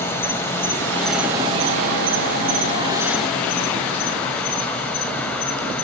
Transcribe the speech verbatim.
(no speech)